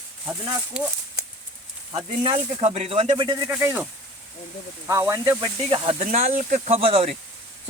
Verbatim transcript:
ಹದಿನಾಲ್ಕು ಹದಿನಾಲ್ಕು ಖಬ್ರಿ ಇದು ಒಂದೇ ಬಡ್ಡಿ ಐತ್ರಿ ಕಾಕ ಇದು ಹಾಂ ಒಂದೇ ಬಡ್ಡಿಗೆ ಹದಿನಾಲ್ಕು ಕಬ್ ಅದಾವ್ರಿ. ಸೊ